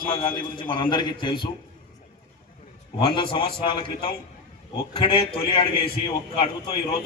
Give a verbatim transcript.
మహాత్మా గాంధీ గురించి మనందరికీ తెలుసు. వంద సంవత్సరాల క్రితం ఒక్కడే తొలి అడుగేసి ఒక్క అడుగుతో ఈరోజు